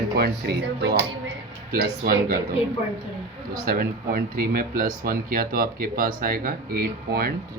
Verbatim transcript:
point three तो आप plus one कर दो, तो सेवन पॉइंट थ्री में प्लस वन किया तो आपके पास आएगा एट पॉइंट